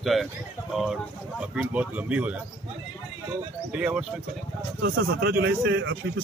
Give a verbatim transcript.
जाए और अपील बहुत लंबी हो जाए तो डे आवर्स में करें। तो सर सत्रह जुलाई से